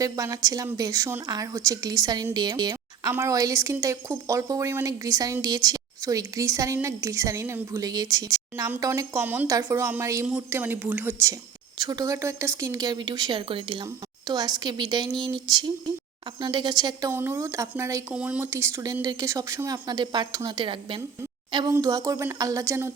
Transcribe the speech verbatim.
Cake বানাচ্ছিলাম বেসন আর হচ্ছে glycerine দিয়ে। আমার অয়েলি স্কিনটায় খুব অল্প পরিমাণে গ্লিসারিন দিয়েছি, সরি গ্লিসারিন না গ্লিসারিন আমি ভুলে গিয়েছি, নামটা অনেক কমন, তারপরেও আমার এই মুহূর্তে মানে ভুল হচ্ছে। ছোটোখাটো একটা স্কিন কেয়ার ভিডিও শেয়ার করে দিলাম। তো আজকে বিদায় নিয়ে নিচ্ছি। আপনাদের কাছে একটা অনুরোধ, আপনারা এই কোমলমতি স্টুডেন্টদেরকে সবসময় আপনাদের প্রার্থনাতে রাখবেন এবং দোয়া করবেন আল্লাহ যেন